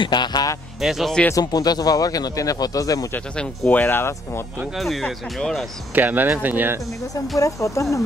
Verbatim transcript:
Ajá, eso no. Sí es un punto a su favor, que no tiene fotos de muchachas encueradas como tú. Ni de señoras. Que andan enseñando. Conmigo son puras fotos nomás.